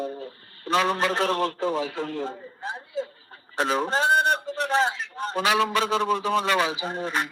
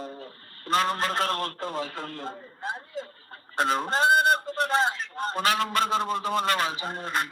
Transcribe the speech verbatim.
कुणाल उंबरकर बोलतो वालसंग. हॅलो, कुणाल उंबरकर बोलतो म्हटलं वालसंग.